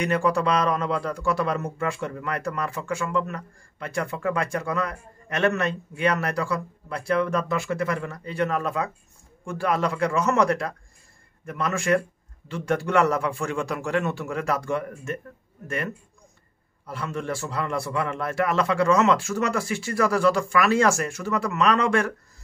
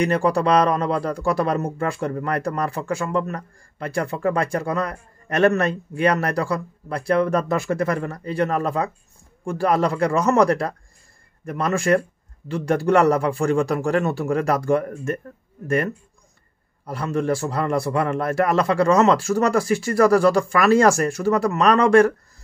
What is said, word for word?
দিনে কতবার অনবরত কতবার মুখ ব্রাশ করবে? মায়ের তো মার পক্ষে সম্ভব না, বাচ্চার পক্ষে, বাচ্চার কোনো এলেম নাই, জ্ঞান নাই, তখন বাচ্চা দাঁত ব্রাশ করতে পারবে না। এই জন্য আল্লাহ পাক কুদ্র আল্লাহ পাকের রহমত এটা যে মানুষের দুধ দাঁতগুলো আল্লাহ পাক পরিবর্তন করে নতুন করে দাঁত দেন। আলহামদুলিল্লাহ, সুবহানাল্লাহ, সুবহানাল্লাহ। এটা আল্লাহ পাকের রহমত। শুধুমাত্র সৃষ্টির যত যত প্রাণী আছে, শুধুমাত্র মানবের